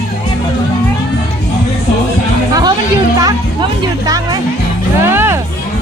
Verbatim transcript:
เอาเพราะมันยืนตักเพราะมันยืนตักไหมเออ